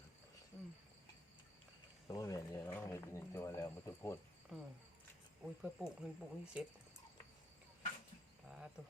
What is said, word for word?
สมมติแบบนี้เนาะเห็ดนี่ตัวแล้วมันจะพูดอุ้ยเพื่อปลูกมันปลูกนี่เสร็จปลาตัว